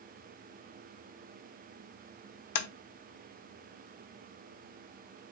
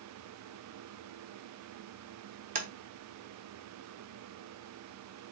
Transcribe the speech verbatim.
(no speech)